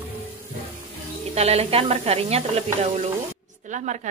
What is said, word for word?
Kita lelehkan margarinnya terlebih dahulu. Setelah margarin